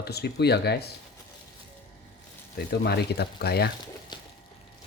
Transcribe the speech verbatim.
seratus ribu ya guys. Itu mari kita buka ya.